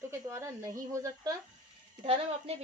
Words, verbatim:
के द्वारा नहीं हो सकता। धर्म अपने